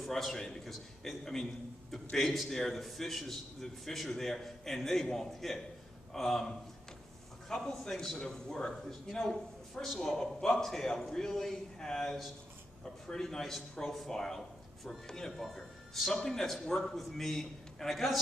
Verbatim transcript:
frustrating because, it, I mean, the bait's there, the fish, is, the fish are there, and they won't hit. Um, a couple things that have worked is, you know, first of all, a bucktail really has a pretty nice profile for a peanut bunker. Something that's worked with me, and I got